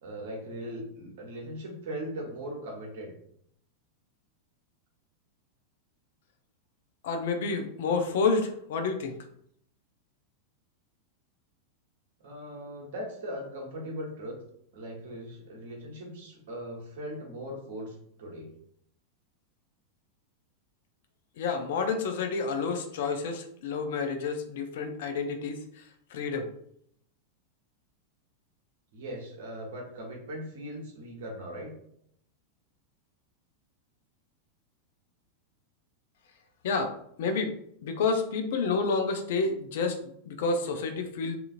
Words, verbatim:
uh, like real relationship felt more committed. Or maybe more forced? What do you think? Uh, that's the uncomfortable truth. Like rela- relationships uh, felt more forced today. Yeah, modern society allows choices, love marriages, different identities, freedom. Yes, uh, but commitment feels weaker now, right? Yeah, maybe because people no longer stay just because society feels